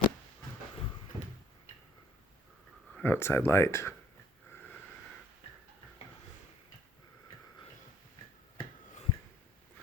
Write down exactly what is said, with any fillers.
outside light.